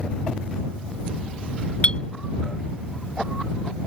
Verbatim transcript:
(no speech)